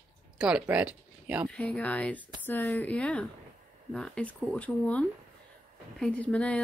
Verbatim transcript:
Garlic bread. Yum. Hey guys, so yeah, that is quarter to one. Painted my nails.